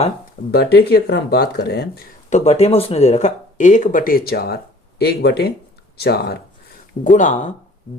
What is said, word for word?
बटे की अगर हम बात करें तो बटे में उसने दे रखा एक बटे चार, एक बटे चार गुणा